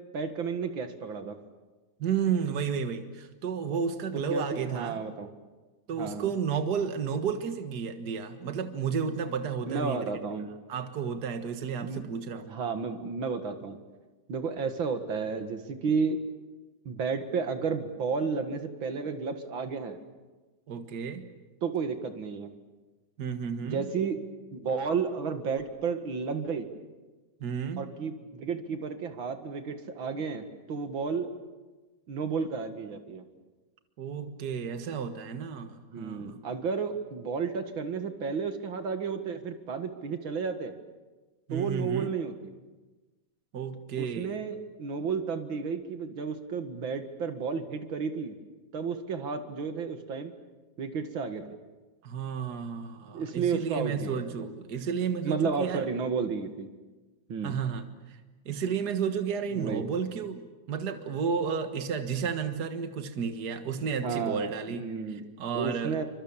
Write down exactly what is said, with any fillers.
PAT Cummins ने catch पकड़ा था। हम्म, वही वही वही। तो वो उसका तो ग्लव क्या आगे था। हाँ बताओ। तो उसको हाँ नो बॉल, नो बॉल कैसे किया दिया? मतलब मुझे उतना पता होता मैं नहीं है बताता क्रिकेट हूँ। का, आपको होता है तो इसलिए आपसे पूछ रहा हूँ। हाँ मैं मैं बताता हूँ। देखो ऐसा होता है जैसे कि बैट पे अगर बॉल लगने से पहले अगर ग्लव्स आगे हैं ओके। तो कोई दिक्कत नहीं है। हम्म हम्म हम्म जैसी बॉल अगर बैट पर लग गई और हम्म। की विकेट कीपर के हाथ विकेट से आगे हैं तो वो बॉल नो बॉल करा दी जाती है। ओके, ऐसा होता है ना। हम्म हाँ। अगर बॉल टच करने से पहले उसके हाथ आगे होते फिर बाद में पीछे चले जाते तो हम्म वो हम्म नो बॉल हम्म। नहीं होती। ओके। उसने नो बॉल तब दी गई कि जब उसके बैट पर बॉल हिट करी थी तब उसके हाथ जो थे उस टाइम विकेट से आगे थे। हाँ, इसलिए उसको इसीलिए मैं आउट दिया गया सोचू, था। इसीलिए मैं सोचू मतलब कि आउट यार। सॉरी नो बॉल दी गई थी। हाँ हाँ हम्म हाँ। इसलिए मैं सोचू कि यार ये नो वही। बॉल क्यों? मतलब वो अ, ईशा जीशान अंसारी ने कुछ नहीं किया, उसने अच्छी बॉल हाँ डाली। हम्म, और उसने